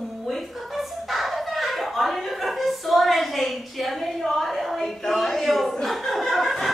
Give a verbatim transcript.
muito capacitada na área. Olha a minha professora, gente, é a melhor, ela é incrível. Então é isso.